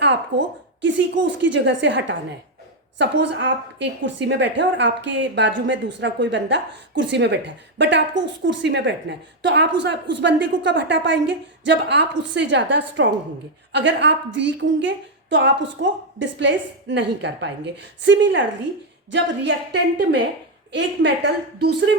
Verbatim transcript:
आपको किसी को उसकी जगह से हटाना है। सपोज आप एक कुर्सी में बैठे और आपके बाजू में दूसरा कोई बंदा कुर्सी में बैठा है, बट आपको उस कुर्सी में बैठना है, तो आप उस उस बंदे को कब हटा पाएंगे? जब आप उससे ज़्यादा स्ट्रांग होंगे। अगर आप वीक होंगे तो आप उसको डिस्प्लेस नहीं कर पाएंगे। सिमिलरली जब रिएक्टेंट में एक मेटल दूसरे